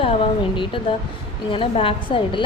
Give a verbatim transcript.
ആവാൻ വേണ്ടിയിട്ട് ഇതാ ഇങ്ങനെ ബാക്ക് സൈഡിൽ